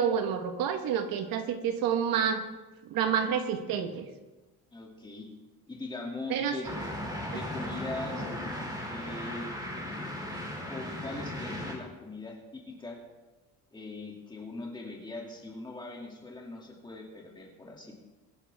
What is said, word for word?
o hemorrocoides, sino que estas sí son más, más resistentes. Ok, y digamos, Pero, eh, comidas, eh, ¿cuáles serían las comidas típicas eh, que uno debería, si uno va a Venezuela, no se puede perder, por así